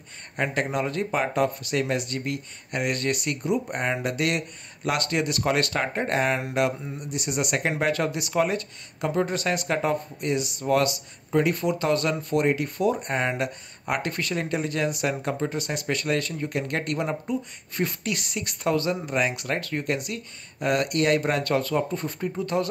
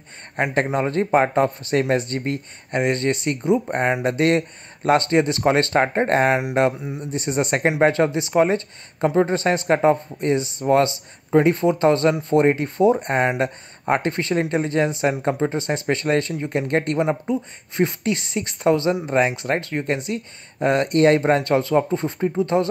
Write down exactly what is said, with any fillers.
and Technology, part of same S G B and S G S C group, and they last year this college started, and um, this is the second batch of this college. Computer science cutoff is was twenty-four thousand four hundred eighty-four, and artificial intelligence and computer science specialization you can get even up to fifty-six thousand ranks, right? So you can see uh, A I branch also up to fifty-two thousand.